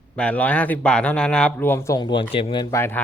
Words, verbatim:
แปดร้อยห้าสิบบาทเท่านั้นนะครับรวมส่งด่วนเก็บเงินปลายทาง